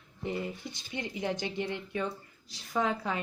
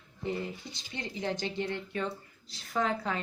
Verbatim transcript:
E, hiçbir ilaca gerek yok. Şifa kaynağı.